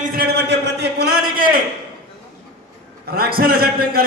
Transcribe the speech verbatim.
ప్రతి కులానికి రక్షణ చట్టం